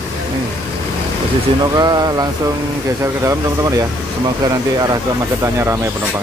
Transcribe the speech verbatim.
Nih, posisi Noka langsung geser ke dalam teman-teman ya. Semoga nanti arah ke Magetannya ramai penumpang.